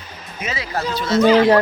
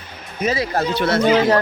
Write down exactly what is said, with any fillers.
ঠিক আছে, কালকে চলে আসবি।